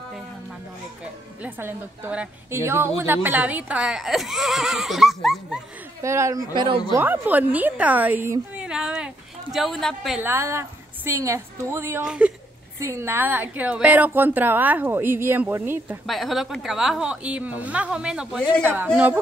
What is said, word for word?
Dejan mando de que le salen doctora. Y, y yo una dulce. Peladita. pero pero vos bonita. Y... Mira, a ver, yo una pelada sin estudio, sin nada, quiero ver. Pero con trabajo y bien bonita. Vaya, solo con trabajo y más o menos bonita. No,